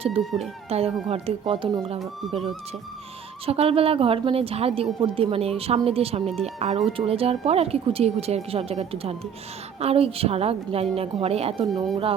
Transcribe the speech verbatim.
দুপুরে, তাই দেখো ঘর থেকে কত নোংরা বেরোচ্ছে। সকালবেলা ঘর মানে ঝাড় দিই উপর দিয়ে, মানে সামনে দিয়ে সামনে দিয়ে, আর ও চলে যাওয়ার পর আর কি খুঁচিয়ে খুঁচিয়ে আর কি সব জায়গায় একটু ঝাড় দিই। আর ওই সারা জানি না ঘরে এত নোংরা